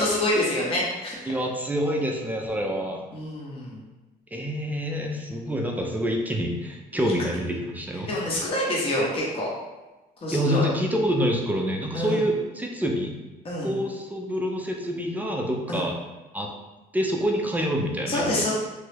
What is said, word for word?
すごいですよね。いや、強いですね、それは。うん。えー、すごい、なんかすごい一気に興味が出てきましたよ。でもね、少ないんですよ、結構。高いや、全然速度。聞いたことないですからね。なんかそういううん。設備、うん。酵素風呂の設備がどっかうん。あって、そこに通うみたいなそうです。イメージ。そ